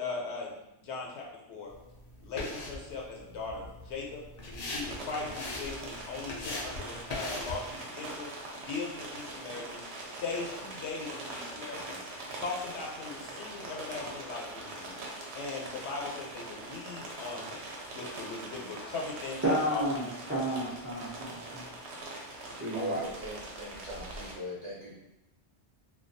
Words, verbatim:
uh, uh, John chapter four, labels herself as a daughter of Jacob. Jesus Christ is only son of the lost Israel, deals with these marriages, stays daily with these marriages, talks about them receiving everlasting life. And the Bible says they believe on with the recovery thing. Come on, come on, come on. All right, thank you.